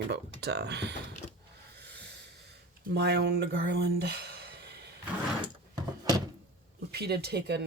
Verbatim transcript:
about uh, my own garland. Lupita had taken